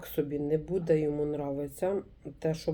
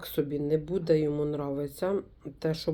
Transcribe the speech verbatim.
собі не буде йому нравиться те, що